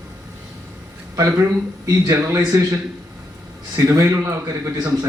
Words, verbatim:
പലപ്പോഴും ഈ ജനറലൈസേഷൻ സിനിമയിലുള്ള ആൾക്കാരെ പറ്റി സംസാരിക്കും